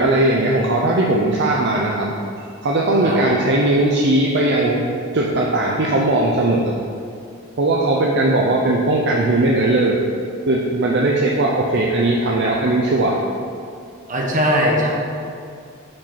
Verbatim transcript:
อะไรอย่างเงี้ยของเขาถ้าที่ผมทราบมานะครับเขาจะต้องมีการใช้นิ้วชี้ไปยังจุดต่างๆที่เขามองเสมอเพราะว่าเขาเป็นการบอกว่าเป็นป้องกัน human error คือมันจะได้เช็คว่าโอเคอันนี้ทำแล้วอันนี้ชัวร์อ๋อใช่